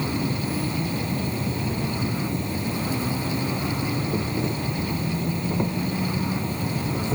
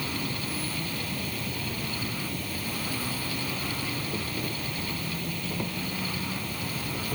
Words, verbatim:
(no speech)